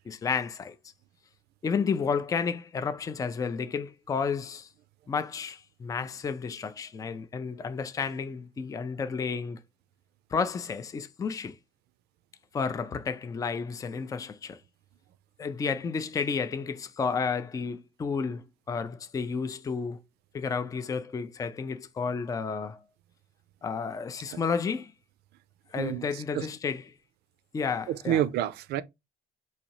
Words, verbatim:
these landslides. Even the volcanic eruptions as well, they can cause much massive destruction, and, and understanding the underlying processes is crucial for protecting lives and infrastructure. Uh, the I think this study, I think it's called uh, the tool uh, which they use to figure out these earthquakes. I think it's called uh, uh, seismology. I, Mm, that, it's that's a just state. Yeah, yeah. seismograph, right?